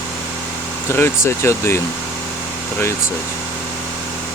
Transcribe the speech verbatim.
тридцять один тридцать.